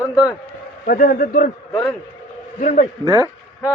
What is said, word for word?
Turun turun. Badan turun turun. Turun baik. Deh.